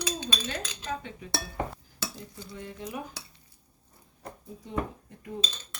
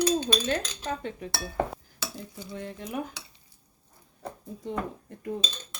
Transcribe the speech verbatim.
একটু হইলে পারফেক্ট হতো। এই তো হয়ে গেল, কিন্তু একটু